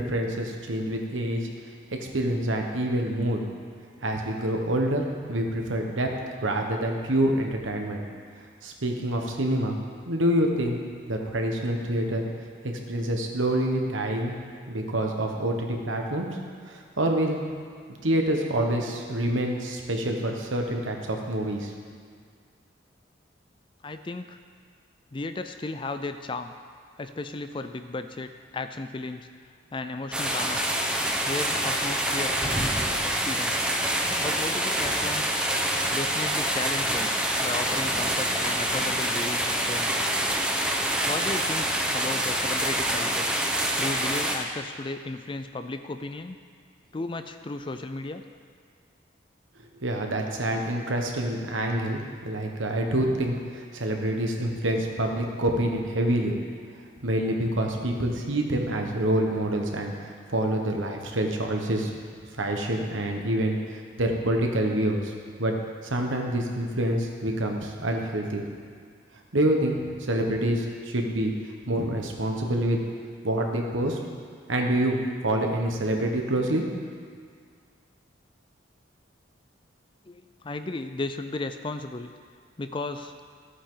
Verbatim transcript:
preferences change with age, experience, and even mood. As we grow older, we prefer depth rather than pure entertainment. Speaking of cinema, do you think the traditional theater experience is slowly dying because of O T T platforms? Or will theaters always remain special for certain types of movies? I think theaters still have their charm, especially for big budget action films and emotional dramas where atmosphere is experience. But O T T platforms definitely challenge them by offering comfort and affordable viewing experiences. What do you think about the celebrity culture? Do you believe actors today influence public opinion too much through social media? Yeah, that's an interesting angle. Like, uh, I do think celebrities influence public opinion heavily, mainly because people see them as role models and follow their lifestyle choices, fashion, and even their political views. But sometimes this influence becomes unhealthy. Do you think celebrities should be more responsible with what they post? And do you follow any celebrity closely? I agree they should be responsible because